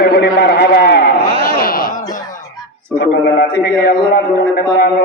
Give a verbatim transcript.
মারহাবা ছোটবেলা থেকে আল্লাহ